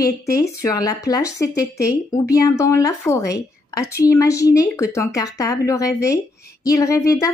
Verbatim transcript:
été sur la plage cet été ou bien dans la forêt, as-tu imaginé que ton cartable rêvait? Il rêvait